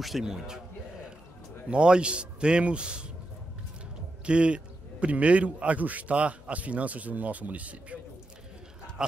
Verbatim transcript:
Gostei muito. Nós temos que, primeiro, ajustar as finanças do nosso município.